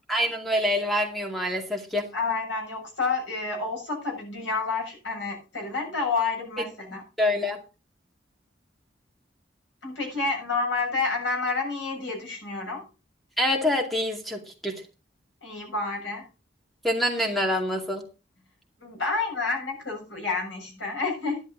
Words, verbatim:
Aynen öyle, el vermiyor maalesef ki. Aynen, yoksa e, olsa tabii dünyalar hani serilir de o ayrı bir mesele. Kesinlikle öyle. Peki normalde annenlerden iyi diye düşünüyorum. Evet evet, iyiyiz çok şükür. İyi bari. Senin annenler nasıl? Aynı anne kız yani işte.